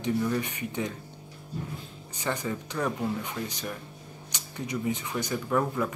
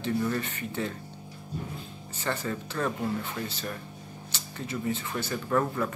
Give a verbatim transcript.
demeurer fidèle. Ça, c'est très bon, mes frères et sœurs. Que Dieu bénisse, frères et sœurs. Préparez-vous pour la